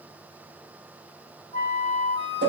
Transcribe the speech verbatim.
(no speech)